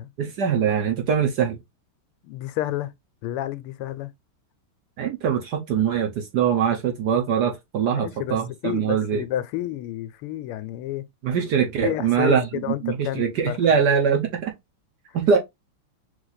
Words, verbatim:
السهلة يعني، انت بتعمل السهل. دي سهلة؟ بالله عليك دي سهلة. يعني انت بتحط المية وتسلقها معاها شوية بهارات، بعدها تطلعها ماشي، وتحطها في بس في السمنة او بس الزيت. بيبقى في في يعني ايه، مفيش في تريكات، ما لا. احساس كده وانت مفيش بتعمل تريكات. ف... لا لا لا لا. لا.